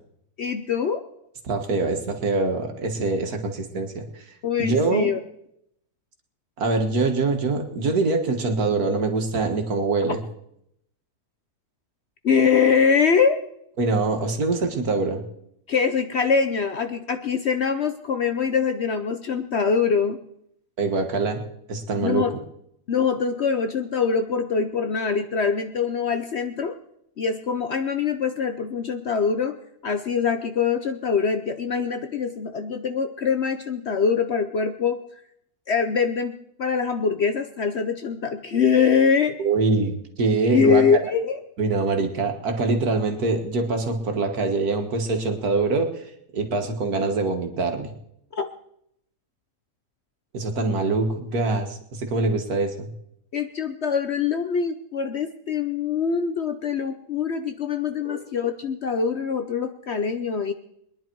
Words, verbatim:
¿Y tú? Está feo, está feo ese, esa consistencia. Uy, sí. Yo, a ver, yo, yo, yo, yo diría que el chontaduro no me gusta ni cómo huele. ¿Qué? Uy, no, ¿a usted le gusta el chontaduro? Que soy caleña. Aquí, aquí cenamos, comemos y desayunamos chontaduro. Ay, guacala, eso es tan No, maluco. nosotros comemos chontaduro por todo y por nada. Literalmente uno va al centro y es como, ay mami, ¿me puedes traer por favor un chontaduro? Así, o sea, aquí comemos chontaduro. del día. Imagínate que yo, yo tengo crema de chontaduro para el cuerpo. Eh, venden para las hamburguesas salsas de chontaduro. ¿Qué? Uy, qué guacala. ¿Qué? Uy, no, marica, acá literalmente yo paso por la calle y hay un puesto de chontaduro y paso con ganas de vomitarle. Eso tan maluco, gas. ¿A usted cómo le gusta eso? El chontaduro es lo mejor de este mundo, te lo juro. Aquí comemos demasiado chontaduro nosotros los caleños.